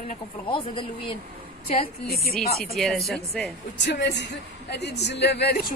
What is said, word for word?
وريناكم في الغوز. هذا اللوين الثالث اللي كيبقى الزيتي ديالها جا غزال، والثمن هذه الجلابه.